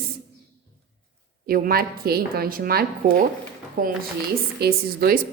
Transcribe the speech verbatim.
eu marquei, então a gente marcou com o giz esses dois